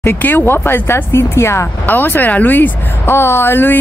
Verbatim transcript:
¡Qué guapa está Cintia! Vamos a ver a Luis. ¡Oh, Luis!